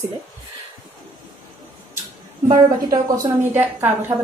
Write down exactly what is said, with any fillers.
ছিলে বাৰু বাকি তই কচোন আমি এটা কাৰ কথা